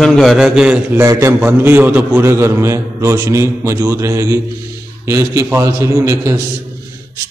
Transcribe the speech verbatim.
कह रहा है कि लाइटें बंद भी हो तो पूरे घर में रोशनी मौजूद रहेगी। ये इसकी फॉल सीलिंग देखे